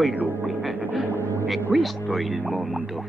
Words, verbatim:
lui. È questo il mondo.